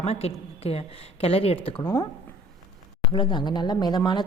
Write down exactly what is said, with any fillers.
கிளறி எடுத்துக்கணும். அவ்வளோதாங்க, நல்லா மிதமான